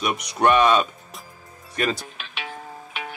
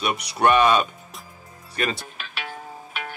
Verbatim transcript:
subscribe. Let's get into